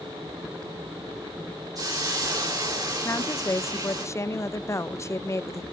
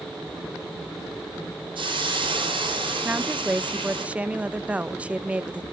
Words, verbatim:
To count his waste, he wore the chamois leather belt which he had made with a